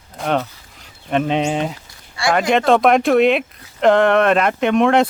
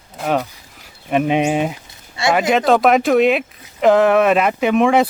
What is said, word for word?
અને આજે તો પાછું એક રાતે મોડા